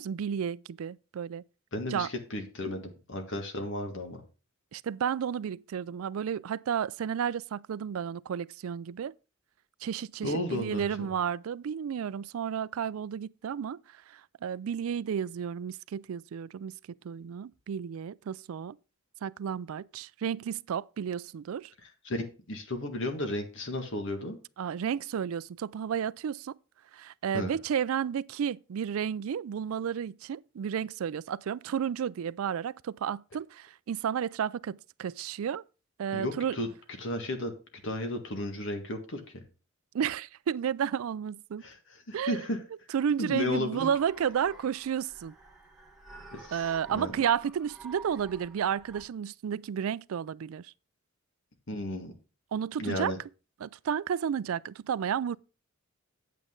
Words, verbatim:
musun? Bilye gibi böyle. Ben de Can, bisiklet biriktirmedim. Arkadaşlarım vardı ama. işte ben de onu biriktirdim. Ha böyle hatta senelerce sakladım ben onu koleksiyon gibi. Çeşit Ne çeşit oldu ondan bilyelerim sonra? vardı. Bilmiyorum sonra kayboldu gitti ama e, bilyeyi de yazıyorum. Misket yazıyorum. Misket oyunu. Bilye, taso, saklambaç, renkli stop biliyorsundur. Renk, İstop'u biliyorum da renklisi nasıl oluyordu? Aa, renk söylüyorsun, topu havaya atıyorsun. He. Ee, ve çevrendeki bir rengi bulmaları için bir renk söylüyorsun. Atıyorum turuncu diye bağırarak topu attın. İnsanlar etrafa kat- kaçışıyor. Ee, Yok ki turu... tu- Kütahya'da, Kütahya'da turuncu renk yoktur ki. Neden olmasın? Turuncu Ne rengi olabilir ki? bulana kadar koşuyorsun. Ee, ama Ha. kıyafetin üstünde de olabilir. Bir arkadaşının üstündeki bir renk de olabilir. Hmm. Onu tutacak, Yani tutan kazanacak. Tutamayan vur.